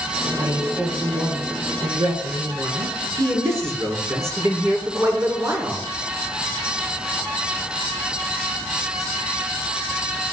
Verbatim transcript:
I'm forty-one, addressing one. He and Missus Rosecrest have been here for quite a little while.